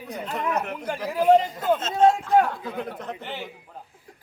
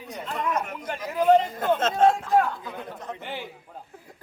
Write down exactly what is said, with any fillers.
உங்கள் இருவருக்கும்